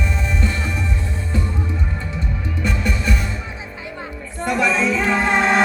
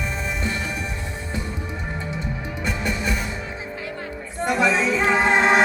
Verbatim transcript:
สวัสดีค่ะ